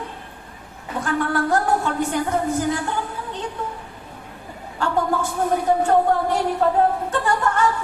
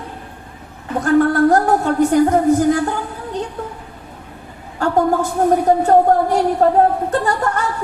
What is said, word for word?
Bukan malah ngeluh kalau di sinetron, di sinetron kan gitu. Apa maksud memberikan cobaan ini pada aku? Kenapa aku?